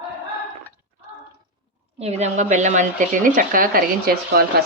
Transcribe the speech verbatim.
ఈ విధంగా బెల్లం అంతటిని చక్కగా కరిగించేసుకోవాలి. ఫస్ట్